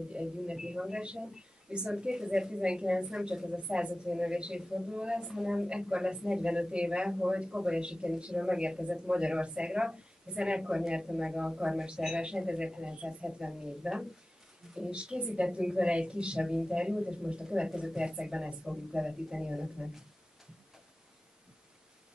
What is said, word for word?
egy ünnepi hangversenyt, viszont kétezer-tizenkilenc nem csak ez a százötveneves évforduló lesz, hanem ekkor lesz negyvenöt éve, hogy Kobayashi Kenichiro megérkezett Magyarországra, hiszen ekkor nyerte meg a karmesterversenyt ezerkilencszázhetvennégyben. És készítettünk vele egy kisebb interjút, és most a következő percekben ezt fogjuk levetíteni önöknek.